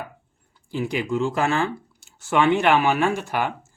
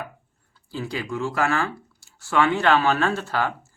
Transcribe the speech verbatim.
इनके गुरु का नाम स्वामी रामानंद था।